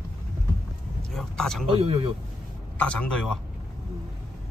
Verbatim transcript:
大长腿，哦有有有，大长腿哇！